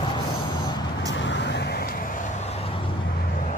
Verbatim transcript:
(no speech)